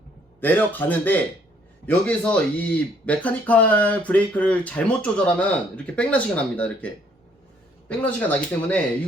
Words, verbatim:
내려가는데 여기서 이 메카니컬 브레이크를 잘못 조절하면 이렇게 백러시가 납니다. 이렇게 백러시가 나기 때문에